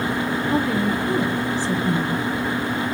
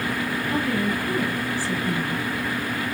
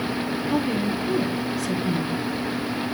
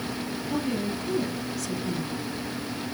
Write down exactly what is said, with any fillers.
"How very good," said Annabel.